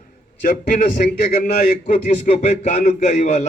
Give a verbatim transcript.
చెప్పిన సంఖ్య కన్నా ఎక్కువ తీసుకోపోయి కానుకగా ఇవ్వాలా.